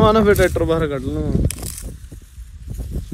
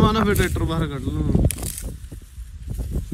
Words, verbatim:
ਨਾ ਫਿਰ ਟਰੈਕਟਰ ਬਾਹਰ ਕੱਢ ਲਵਾਂ।